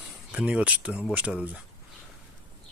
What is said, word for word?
Pinning o'tishdi, boshladi o'zi.